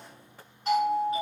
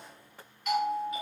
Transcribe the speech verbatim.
(no speech)